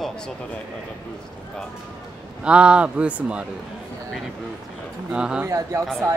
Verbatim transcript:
外でなんかブースとか。ああ、ブースもある。ミニブース。Uh-huh.